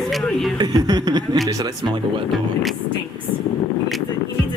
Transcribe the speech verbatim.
They said I smell like a wet dog. It stinks.